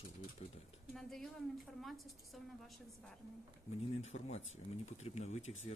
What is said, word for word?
Що ви відповідаєте? Надаю вам інформацію стосовно ваших звернень. Мені не інформацію, мені потрібно витяг з